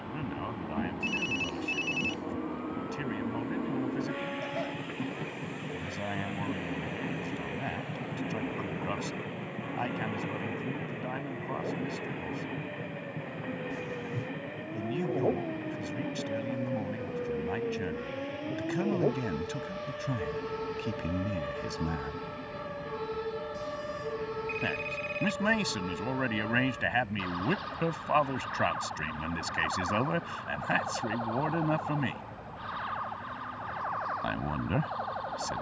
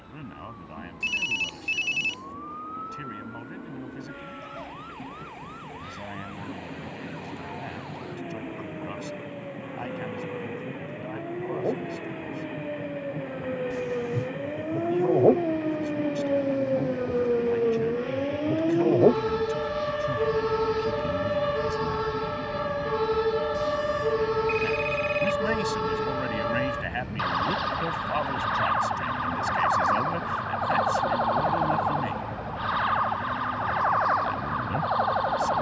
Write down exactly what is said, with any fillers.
I don't know that I am very well suited. Interior modelling more visibly. As I am only an apprentice to that, to take the gloss, I can as well include the diamond crossing strings. The new groove was reached early in the morning after a night journey, and the Colonel again took up the trail, keeping near his man. Yes, Miss Mason has already arranged to have me rip her father's trout stream when this case is over, and that's reward enough for me. I wonder,